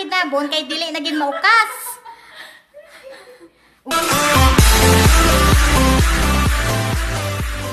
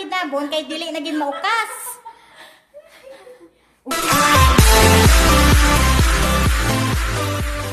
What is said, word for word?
Bon kay dili naging maukas.